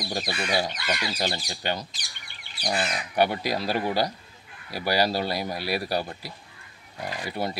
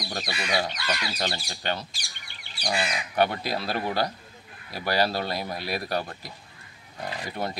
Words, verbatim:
శుభ్రత కూడా పాటించాలని చెప్పాము. కాబట్టి అందరూ కూడా ఏ భయాందోళన ఏమీ లేదు కాబట్టి ఎటువంటి